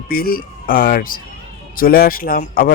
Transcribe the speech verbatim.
পিল আর চলে আসলাম আবার